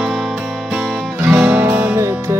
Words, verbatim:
(no speech)